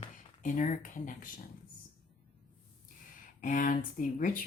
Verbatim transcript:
inner connections. And the ritual